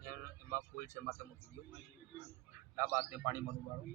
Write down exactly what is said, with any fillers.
એમાં ફૂલ છે માથે મૂકી દઉં. આ બાદને પાણીમાં ઉબાળો.